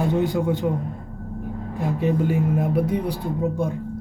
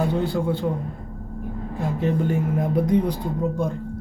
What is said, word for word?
જોઈ શકો છો આ કેબલિંગ ને આ બધી વસ્તુ પ્રોપર